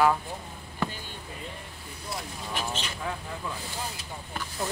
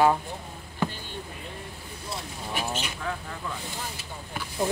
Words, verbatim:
好。好。还还后来。